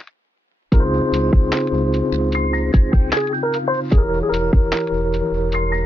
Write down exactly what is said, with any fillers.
(no speech)